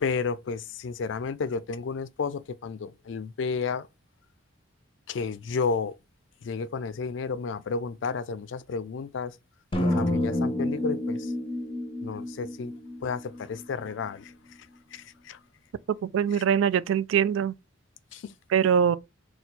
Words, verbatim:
Pero pues sinceramente yo tengo un esposo que cuando él vea que yo llegue con ese dinero me va a preguntar, a hacer muchas preguntas, mi familia está en peligro y pues no sé si puede aceptar este regalo. No te preocupes, mi reina, yo te entiendo, pero